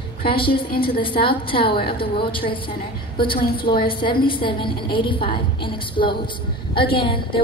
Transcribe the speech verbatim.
crashes into the south tower of the World Trade Center between floors seventy-seven and eighty-five and explodes. Again, there